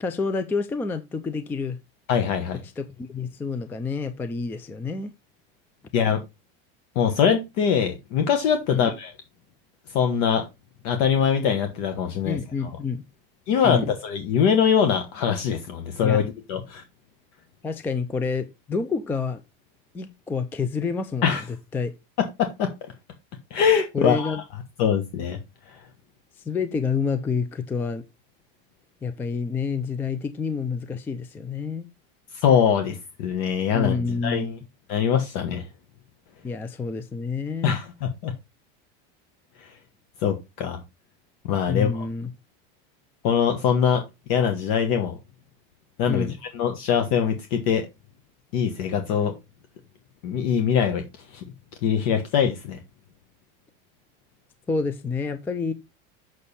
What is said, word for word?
多少妥協しても納得できるはいはいはい。土地と国に住むのがね、やっぱりいいですよね。いや、もうそれって、昔だったら多分、そんな当たり前みたいになってたかもしれないですけど、今だったらそれ夢のような話ですもんね、それを聞くと。確かにこれ、どこかはいっこは削れますもんね、絶対。これが、そうですね。すべてがうまくいくとは、やっぱりね、時代的にも難しいですよね。そうですね。嫌な時代になりましたね。いや、そうですね。そっか。まあでも、この、そんな嫌な時代でも、なんとか自分の幸せを見つけて、いい生活を、いい未来を切り開きたいですね。そうですね。やっぱり、